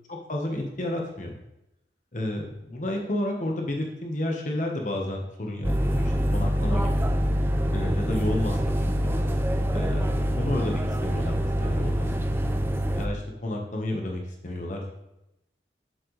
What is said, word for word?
çok fazla bir etki yaratmıyor. Eee, buna ek olarak orada belirttiğim diğer şeyler de bazen sorun yaratıyor. İşte konaklama gibi, Muhakkak. eee, ya da yoğun masraf gibi. Eee, onu ödemek istemiyorlar mesela. Ya da işte konaklamayı ödemek istemiyorlar.